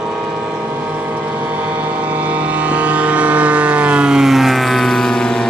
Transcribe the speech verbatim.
(no speech)